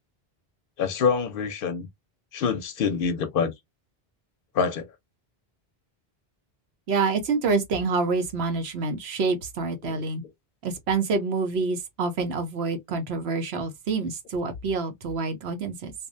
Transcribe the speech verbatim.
A strong vision should still lead the proj- project. Yeah, it's interesting how risk management shapes storytelling. Expensive movies often avoid controversial themes to appeal to wide audiences.